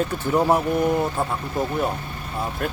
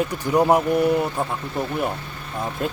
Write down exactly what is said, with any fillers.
브레이크 드럼하고 다 바꿀 거고요. 아, 브레이크